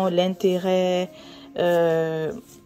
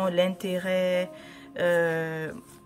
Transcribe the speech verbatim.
l'intérêt, euh,